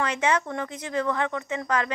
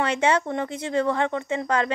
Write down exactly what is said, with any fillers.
ময়দা কোনো কিছু ব্যবহার করতে পারবেন।